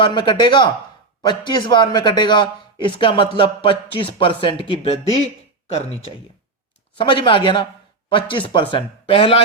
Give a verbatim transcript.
बार में कटेगा, पच्चीस बार में कटेगा, इसका मतलब पच्चीस परसेंट की वृद्धि करनी चाहिए। समझ में आ गया ना, पच्चीस परसेंट पहला